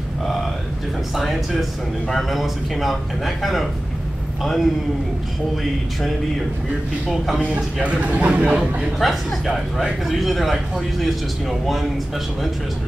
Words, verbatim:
uh, different scientists and environmentalists that came out, and that kind of unholy trinity of weird people coming in together for one bill impresses guys, right? Because usually they're like, oh, usually it's just, you know, one special interest or